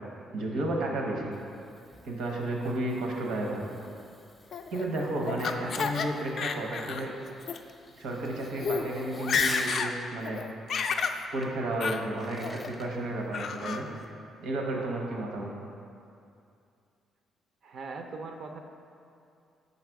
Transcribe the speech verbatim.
যদিও বা টাকা বেশি, কিন্তু আসলে খুবই কষ্টদায়ক। কিন্তু দেখো মানে এখন যে প্রেক্ষাপট আসলে সরকারি চাকরি পাইতে গেলে কিন্তু মানে পরীক্ষা দেওয়া লাগে, অনেক প্রিপারেশনের ব্যাপার আছে। এই ব্যাপারে তোমার কি মতামত? হ্যাঁ, তোমার কথা